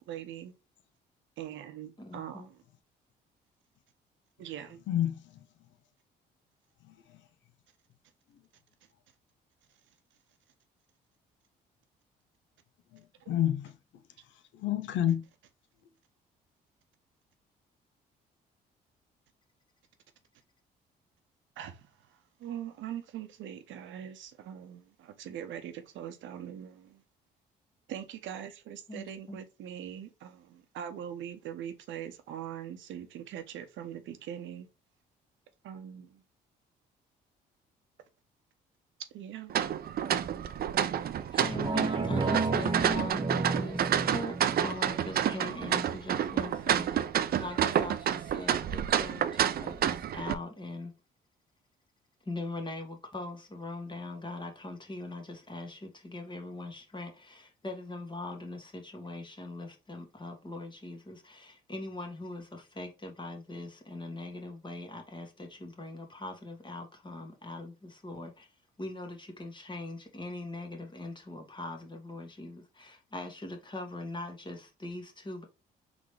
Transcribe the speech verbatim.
lady, and um, yeah. Mm. Mm. Okay. Well, I'm complete, guys. Um, about to get ready to close down the room. Thank you guys for sitting with me. Um, I will leave the replays on so you can catch it from the beginning. Um, yeah. And then Renee will close the room down. God, I come to you and I just ask you to give everyone strength that is involved in the situation. Lift them up, Lord Jesus. Anyone who is affected by this in a negative way, I ask that you bring a positive outcome out of this, Lord. We know that you can change any negative into a positive, Lord Jesus. I ask you to cover not just these two